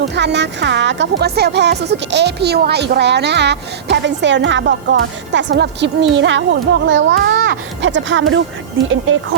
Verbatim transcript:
ทุกท่านนะคะก็พบกับเซลล์แพร Suzuki เอ พี วาย อีกแล้วนะคะแพรเป็นเซลล์นะคะบอกก่อนแต่สำหรับคลิปนี้นะคะผมบอกเลยว่าแพรจะพามาดู ดี เอ็น เอ